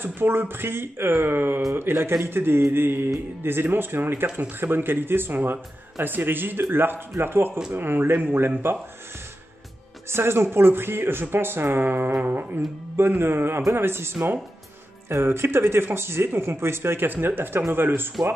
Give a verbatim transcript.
Pour le prix euh, et la qualité des, des, des éléments, parce que les cartes sont de très bonne qualité, sont euh, assez rigides, l'artwork on l'aime ou on l'aime pas. Ça reste donc pour le prix, je pense, un, une bonne, un bon investissement. Euh, Crypt avait été francisé, donc on peut espérer qu'Afternova le soit.